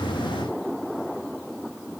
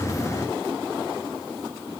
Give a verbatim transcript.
(no speech)